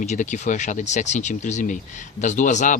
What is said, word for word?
medida que foi achada de sete centímetros e meio. Das duas abas,